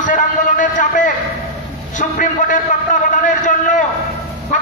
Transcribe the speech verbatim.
আন্দোলনের চাপে সুপ্রিম কোর্টের তত্ত্বাবধানের জন্য